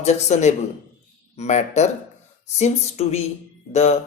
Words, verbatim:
objectionable matter seems to be the